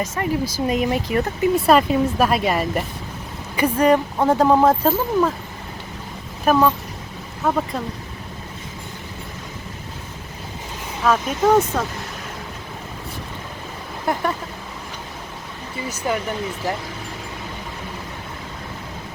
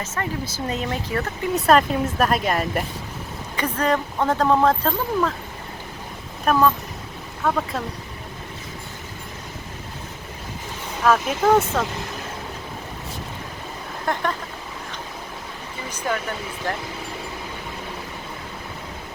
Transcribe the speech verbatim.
Arkadaşlar Gülüşüm'le yemek yiyorduk. Bir misafirimiz daha geldi. Kızım, ona da mama atalım mı? Tamam. Al bakalım. Afiyet olsun. Gülüş de oradan izler.